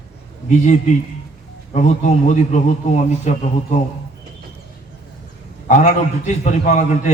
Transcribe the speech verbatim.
BJP ప్రభుత్వం, మోదీ ప్రభుత్వం, అమిత్ షా ప్రభుత్వం ఆనాడు బ్రిటిష్ పరిపాలన కంటే